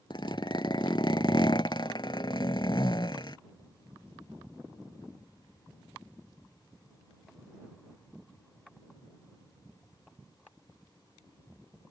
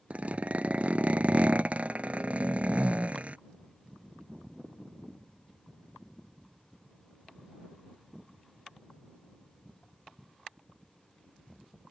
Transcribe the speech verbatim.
(no speech)